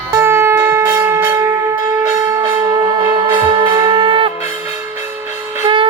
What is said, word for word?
(no speech)